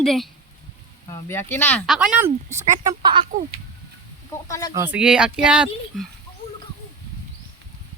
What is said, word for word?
De. Oh, biyaki na. Ako na, sakit ng paa ko. Ikaw talaga. Oh, sige, akyat. Mahulog ako.